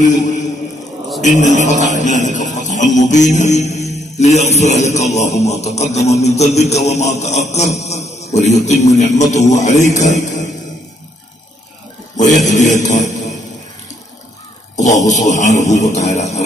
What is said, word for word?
إن الفتحنا لك فتحا مبينا ليغفر لك الله ما تقدم من ذنبك وما تأخر وليتم نعمته عليك ويهديك. الله سبحانه وتعالى